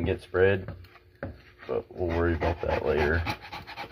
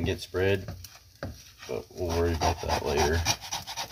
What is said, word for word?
get spread, but we'll worry about that later.